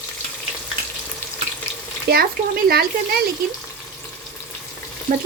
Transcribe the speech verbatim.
प्याज को हमें लाल करना है, लेकिन